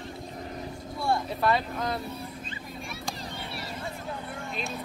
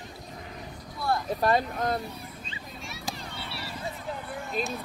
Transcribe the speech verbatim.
What? If I'm, um... Aiden's